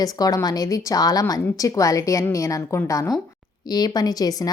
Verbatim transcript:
చేసుకోవడం అనేది చాలా మంచి క్వాలిటీ అని నేను అనుకుంటాను. ఏ పని చేసినా